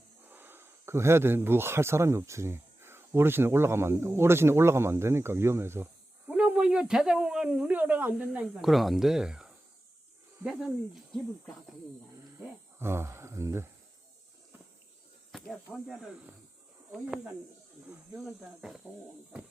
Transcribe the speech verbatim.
그거 해야 돼. 뭐 할 사람이 없으니. 어르신이 올라가면, 어르신이 올라가면 안 되니까, 위험해서. 우리 뭐 이거 제대로 우리가 안 된다니까. 그럼 안 돼. 내 손이 집을 갖고 있는 게 아닌데. 아, 안 돼. 내 손자를 오 년간 병원 다 보고 온 거야.